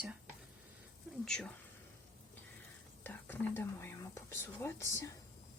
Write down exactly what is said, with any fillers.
Ну, нічого. Так, не дамо йому попсуватися.